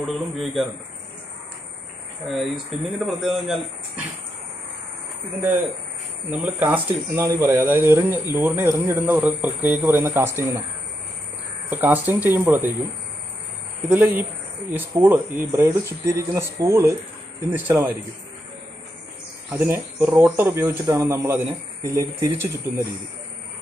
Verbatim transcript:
ബോർഡുകളും ഉപയോഗിക്കാറുണ്ട്. ഈ സ്പിന്നിങ്ങിൻ്റെ പ്രത്യേകത പറഞ്ഞാൽ ഇതിൻ്റെ നമ്മൾ കാസ്റ്റിംഗ് എന്നാണ് ഈ പറയുക, അതായത് എറിഞ്ഞ് ലൂറിനെ എറിഞ്ഞിടുന്ന പ്രക്രിയയ്ക്ക് പറയുന്ന കാസ്റ്റിംഗ് എന്നാണ്. അപ്പോൾ കാസ്റ്റിംഗ് ചെയ്യുമ്പോഴത്തേക്കും ഇതിൽ ഈ ഈ സ്പൂള് ഈ ബ്രൈഡ് ചുറ്റിയിരിക്കുന്ന സ്പൂള് ഇത് നിശ്ചലമായിരിക്കും. അതിനെ ഒരു റോട്ടർ ഉപയോഗിച്ചിട്ടാണ് നമ്മളതിനെ ഇതിലേക്ക് തിരിച്ചു ചുറ്റുന്ന രീതി.